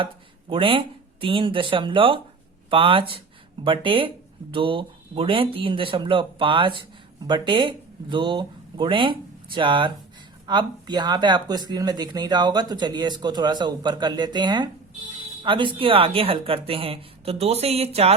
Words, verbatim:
गुणे तीन दशमलव पांच बटे दो गुणे तीन दशमलव पांच बटे दो गुणे चार। अब यहाँ पे आपको स्क्रीन में दिख नहीं रहा होगा, तो चलिए इसको थोड़ा सा ऊपर कर लेते हैं। अब इसके आगे हल करते हैं, तो दो से ये चार